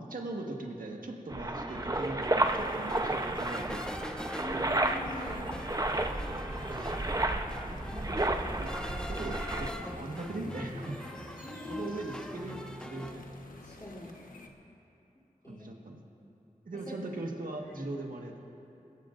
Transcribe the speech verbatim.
お茶飲む時みたいにちょっと回してかけるとちょっと回してかけるでもちゃんと教室は自動で回れる。